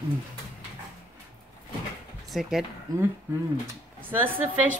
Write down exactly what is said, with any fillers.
Mm. Is it good? Mm-hmm. So that's the fish